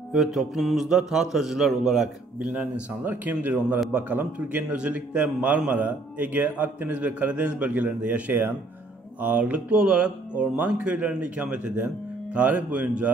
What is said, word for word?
Evet, toplumumuzda tahtacılar olarak bilinen insanlar kimdir, onlara bakalım. Türkiye'nin özellikle Marmara, Ege, Akdeniz ve Karadeniz bölgelerinde yaşayan, ağırlıklı olarak orman köylerinde ikamet eden, tarih boyunca